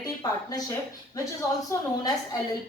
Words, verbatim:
partnership, which is also known as L L